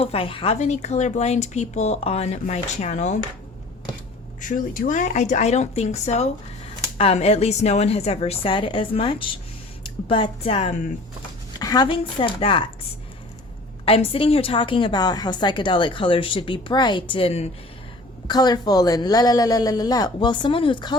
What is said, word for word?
If I have any colorblind people on my channel, truly, do I? I, I don't think so. Um, at least no one has ever said as much. But um, having said that, I'm sitting here talking about how psychedelic colors should be bright and colorful and la la la la la la la. Well, someone who's colorblind